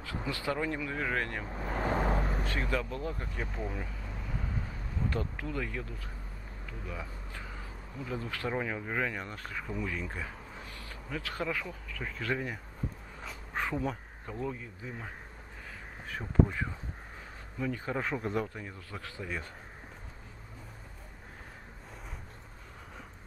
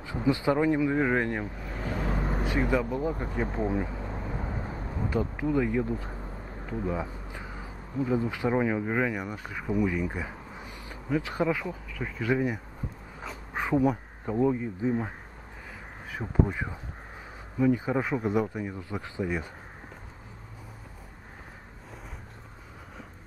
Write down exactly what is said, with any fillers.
с односторонним движением. Всегда была, как я помню. Вот оттуда едут туда. Ну, для двухстороннего движения она слишком узенькая. Но это хорошо с точки зрения шума, экологии, дыма, всего прочего. Но нехорошо, когда вот они тут так стоят.